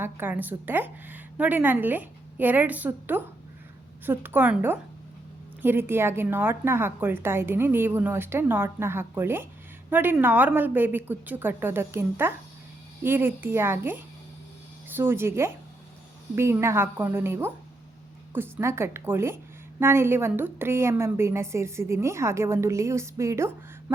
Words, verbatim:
ಚೆನ್ನಾಗಿ ಕಾಣಿಸುತ್ತೆ ನೋಡಿ. ನಾನಿಲ್ಲಿ ಎರಡು ಸುತ್ತು ಸುತ್ತಕೊಂಡು ಈ ರೀತಿಯಾಗಿ ನಾಟ್ನ ಹಾಕ್ಕೊಳ್ತಾ ಇದ್ದೀನಿ. ನೀವು ಅಷ್ಟೇ ನಾಟ್ನ ಹಾಕ್ಕೊಳ್ಳಿ ನೋಡಿ. ನಾರ್ಮಲ್ ಬೇಬಿ ಕುಚ್ಚು ಕಟ್ಟೋದಕ್ಕಿಂತ ಈ ರೀತಿಯಾಗಿ ಸೂಜಿಗೆ ಬೀಡನ್ನ ಹಾಕ್ಕೊಂಡು ನೀವು ಕುಚ್ಚನ್ನ ಕಟ್ಕೊಳ್ಳಿ. ನಾನಿಲ್ಲಿ ಒಂದು ತ್ರೀ ಎಮ್ ಎಮ್ ಬೀಡನ್ನ ಸೇರಿಸಿದ್ದೀನಿ, ಹಾಗೆ ಒಂದು ಲೀವ್ಸ್ ಬೀಡು